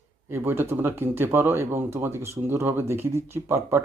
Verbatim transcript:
এই বইটা তোমরা কিনতে পারো এবং তোমাদেরকে সুন্দরভাবে দেখিয়ে দিচ্ছি পাট পাট